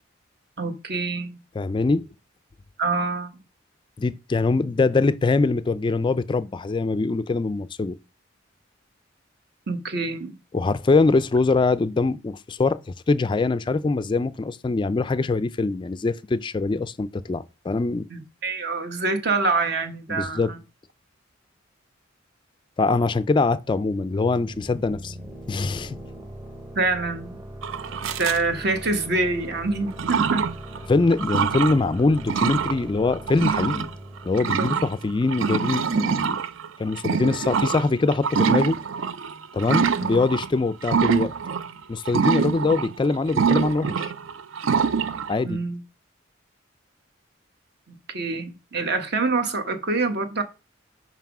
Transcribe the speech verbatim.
اوكي. فاهماني؟ اه. دي يعني هم ده ده الاتهام اللي متوجه له، ان هو بيتربح زي ما بيقولوا كده من منصبه. اوكي. وحرفيا رئيس الوزراء قاعد قدام، وفي صور فوتج حقيقي، انا مش عارف هم ازاي ممكن اصلا يعملوا حاجه شبه دي فيلم، يعني ازاي فوتج شبه دي اصلا تطلع، فانا م- ازاي اه ازاي طالعة يعني ده؟ بالظبط. فانا عشان كده قعدت عموما، اللي هو انا مش مصدق نفسي. فعلا. ده فات ازاي يعني؟ فيلم يعني فيلم معمول دوكيومنتري، اللي هو فيلم حقيقي، اللي هو بيجيبوا صحفيين وجايبين، كانوا مستضيفين الصح... في صحفي كده حطه في دماغه، تمام، بيقعد يشتمه وبتاع طول الوقت، مستضيفين الراجل ده وبيتكلم عنه، بيتكلم عنه وحش عادي. مم. اوكي. الافلام الوثائقية برضه